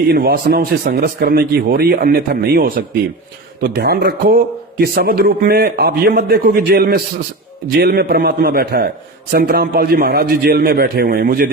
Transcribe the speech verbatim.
इन वासनाओं से संघर्ष करने की हो रही है, अन्यथा नहीं हो सकती। तो ध्यान रखो कि शब्द रूप में आप ये मत देखो कि जेल में जेल में परमात्मा बैठा है। संत रामपाल जी महाराज जी जेल में बैठे हुए हैं, मुझे